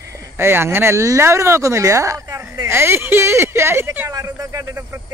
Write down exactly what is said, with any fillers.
ഏയ് അങ്ങനെ എല്ലാവരും നോക്കുന്നില്ല.